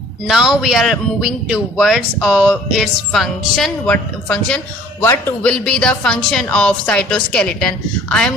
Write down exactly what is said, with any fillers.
Now we are moving towards uh, its function. What function? What will be the function of cytoskeleton? I am